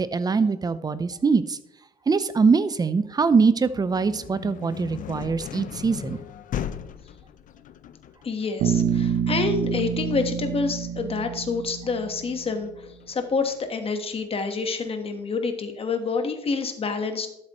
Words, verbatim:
They align with our body's needs. And it's amazing how nature provides what our body requires each season. Yes, and eating vegetables that suits the season supports the energy, digestion, and immunity. Our body feels balanced